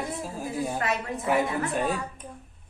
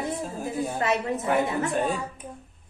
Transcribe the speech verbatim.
fry पनि छ है